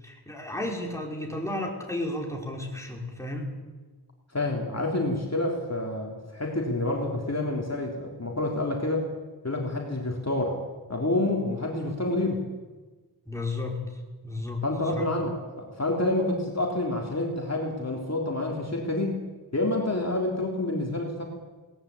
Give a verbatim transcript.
عايز يط- يطلع لك اي غلطه خلاص في الشغل، فاهم؟ فاهم. عارف المشكله في في حته ان برضه كان في دايما مثال، مقوله تقول لك كده، يقول لك محدش بيختار ابوه وامه ومحدش بيختار مديره. بالظبط بالظبط فانت غصب صح. عنك، فانت يا ممكن تتاقلم عشان انت حابب تبقى في نقطه معينه في الشركه دي، يا اما انت عارف انت ممكن بالنسبه لك